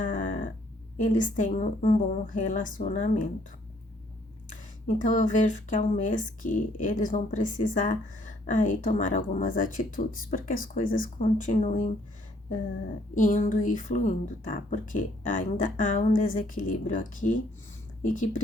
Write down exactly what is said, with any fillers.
eles tenham um bom relacionamento. Então, eu vejo que é um mês que eles vão precisar aí tomar algumas atitudes para que as coisas continuem uh, indo e fluindo, tá? Porque ainda há um desequilíbrio aqui e que